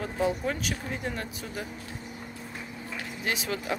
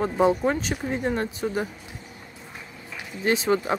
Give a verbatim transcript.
Вот балкончик виден отсюда. Здесь вот